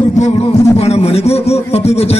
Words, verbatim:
रूपमा पणम भनेको तपाईको